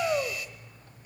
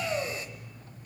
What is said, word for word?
(no speech)